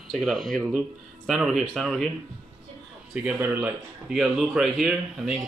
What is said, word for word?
Check it out. Let me get a loop. Stand over here. Stand over here. So you get better light. You got a loop right here, and then you can